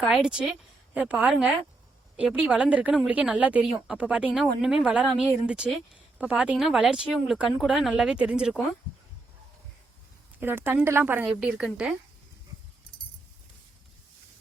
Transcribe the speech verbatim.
ஆயிடுச்சு. இதை பாருங்க எப்படி வளர்ந்துருக்குன்னு உங்களுக்கே நல்லா தெரியும். அப்போ பார்த்தீங்கன்னா ஒன்றுமே வளராமையே இருந்துச்சு. இப்போ பார்த்தீங்கன்னா வளர்ச்சியும் உங்களுக்கு கண் கூட நல்லாவே தெரிஞ்சிருக்கும். இதோட தண்டுலாம் பாருங்கள் எப்படி இருக்குன்ட்டு.